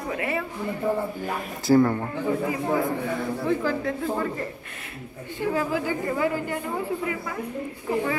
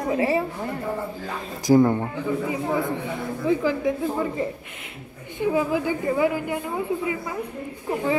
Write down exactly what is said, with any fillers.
por ellos. Sí, mi amor. Estamos muy contentos porque sabemos de que Varón ya no va a sufrir más como yo.